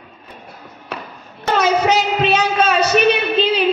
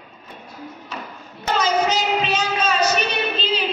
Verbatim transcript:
My friend Priyanka, she will give